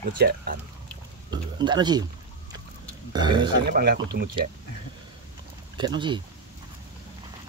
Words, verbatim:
Ngecek kan? Enggak no sih. Ini sini apa enggak kudu ngecek? Gak no sih.